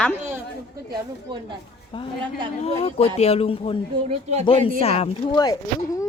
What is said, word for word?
ก๋วยเตี๋ยวลุงพลน่ะก๋วยเตี๋ยวลุงพลเบิ้ลสามถ้วย